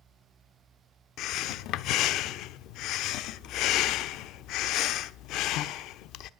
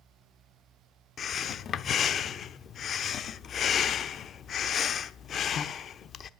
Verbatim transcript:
(no speech)